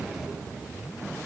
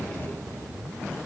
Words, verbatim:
(no speech)